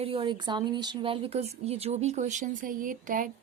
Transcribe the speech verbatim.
your examination well, because ये जो भी क्वेश्चंस है ये टेट